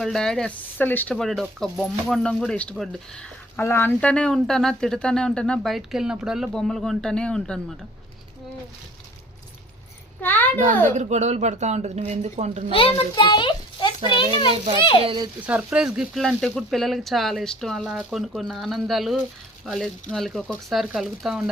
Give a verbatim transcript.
వాళ్ళ డాడీ అస్సలు ఇష్టపడ్డాడు, ఒక్క బొమ్మ కొనడం కూడా ఇష్టపడ్డాడు. అలా అంటూనే ఉంటానా, తిడుతూనే ఉంటానా, బయటకు వెళ్ళినప్పుడల్లా బొమ్మలు కొంటానే ఉంటాను అనమాట. దాని దగ్గర గొడవలు పడతా ఉంటుంది, నువ్వు ఎందుకు కొంటున్నావు. సరేలే బర్త్డే సర్ప్రైజ్ గిఫ్ట్లు అంటే కూడా పిల్లలకి చాలా ఇష్టం. అలా కొన్ని కొన్ని ఆనందాలు వాళ్ళ వాళ్ళకి ఒక్కొక్కసారి కలుగుతూ ఉండాలి.